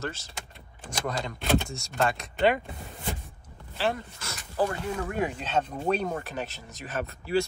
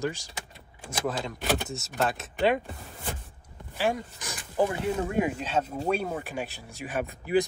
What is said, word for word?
Let's go ahead and put this back there. And over here in the rear, you have way more connections. You have U S